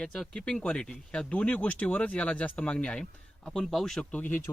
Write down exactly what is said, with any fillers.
याचं keeping quality ह्या दोन्ही गोष्टीवरच याला जास्त मागणी आहे. आपण पाहू शकतो की हे